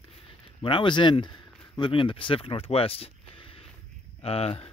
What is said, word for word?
When I was in living in the Pacific Northwest, uh,